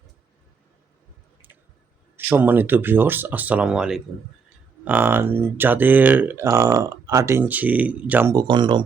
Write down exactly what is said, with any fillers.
সম্মানিত ভিউয়ার্স আসসালামু আলাইকুম। যাদের আট ইঞ্চি জাম্বো কন্ডম